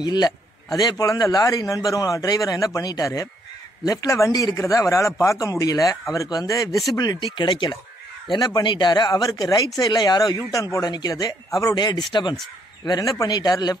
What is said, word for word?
இல்லை. அதே போல் இந்த லாரி நண்பரும் டிரைவரும் என்ன பண்ணிட்டாரு, லெஃப்டில் வண்டி இருக்கிறத அவரால் பார்க்க முடியல, அவருக்கு வந்து விசிபிலிட்டி கிடைக்கல. என்ன பண்ணிட்டாரு, அவருக்கு ரைட் சைடில் யாரோ யூ டர்ன் போட நிற்கிறது அவருடைய டிஸ்டர்பன்ஸ். இவர் என்ன பண்ணிட்டார், லெஃப்ட்